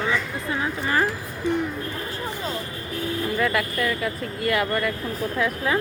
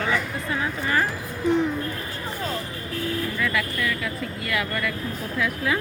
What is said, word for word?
ভালো লাগতেছে না তোমার? আমরা ডাক্তারের কাছে গিয়ে আবার এখন কোথায় আসলাম?